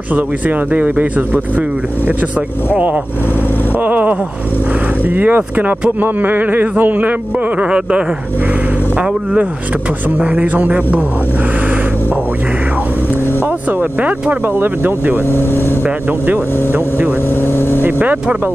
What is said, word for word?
that we see on a daily basis with food. It's just like, oh, oh, yes, can I put my mayonnaise on that bun right there? I would love to put some mayonnaise on that bun. Oh yeah. Also, a bad part about living, don't do it. Bad, don't do it. Don't do it. A bad part about